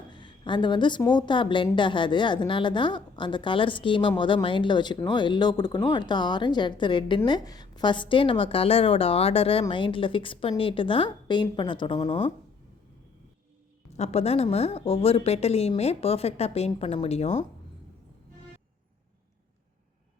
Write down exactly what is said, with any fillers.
அந்த வந்து ஸ்மூத்தாக பிளெண்ட் ஆகாது. அதனால தான் அந்த கலர் ஸ்கீமை மொதல் மைண்டில் வச்சுக்கணும். எல்லோ கொடுக்கணும், அடுத்து ஆரஞ்சு, அடுத்து ரெட்டுன்னு ஃபஸ்ட்டே நம்ம கலரோட ஆர்டரை மைண்டில் ஃபிக்ஸ் பண்ணிட்டு தான் பெயிண்ட் பண்ண தொடங்கணும். அப்போ தான் நம்ம ஒவ்வொரு பெட்டலையுமே பர்ஃபெக்டாக பெயிண்ட் பண்ண முடியும்.